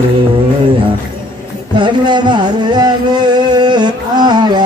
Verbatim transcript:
ተክለ ማርያም